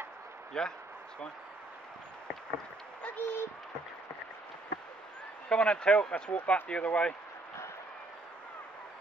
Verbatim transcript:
Yeah, it's fine. Doggy. Come on then, Tilt, let's walk back the other way.